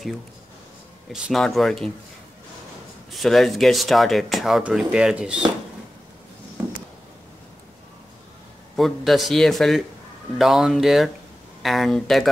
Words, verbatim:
you. It's not working. So let's get started how to repair this. Put the C F L down there and take a